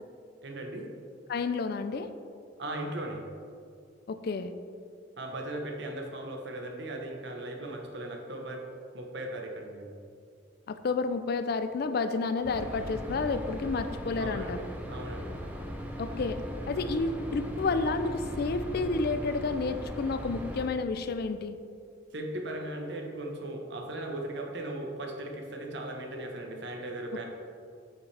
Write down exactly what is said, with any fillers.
కైన్‌లోనా అండి? Okay. October ముప్పైయో తారీఖున భజన అనేది ఏర్పాటు చేసుకున్నారు. అది ఎప్పటికి మర్చిపోలేరంటారు. ఓకే. అయితే ఈ ట్రిప్ వల్ల మీకు సేఫ్టీ రిలేటెడ్‌గా నేర్చుకున్న ఒక ముఖ్యమైన విషయం ఏంటి? ఓ